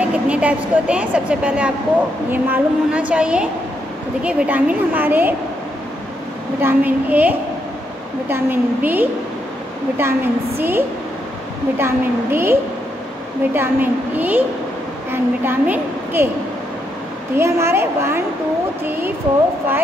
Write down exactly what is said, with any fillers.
कितने टाइप्स के होते हैं, सबसे पहले आपको ये मालूम होना चाहिए। तो देखिए विटामिन हमारे vitamin A, vitamin B, vitamin C, vitamin D, vitamin E and vitamin के। तो ये हमारे one two three four five